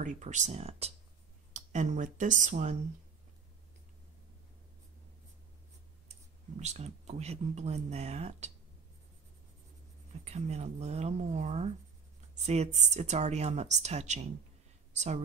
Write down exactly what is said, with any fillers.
thirty percent. And with this one, I'm just going to go ahead and blend that. I come in a little more. See, it's it's already almost touching. So I